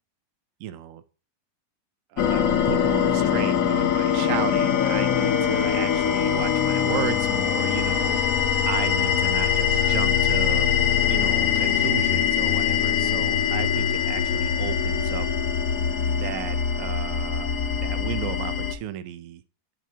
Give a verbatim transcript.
you know, uh, put more restraint on my shouting. I need to actually watch my words more. You know, I need to not just jump to, you know, conclusions or whatever. So I think it actually opens up that uh, that window of opportunity